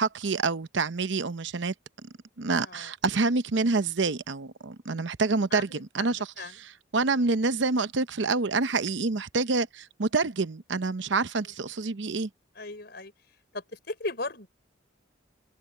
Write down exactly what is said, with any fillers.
تحقّي أو تعملي قماشانات ما إمم. أفهمِك منها إزاي، أو أنا محتاجة مترجم، أنا شخ فعلًا. وأنا من الناس زي ما قُلت لِك في الأول، أنا حقيقي محتاجة مترجم، أنا مش عارفة أنتِ تقصدي بيه إيه. أيوه، أيوه. طَب تفتكري برضه